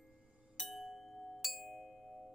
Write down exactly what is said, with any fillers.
(no speech)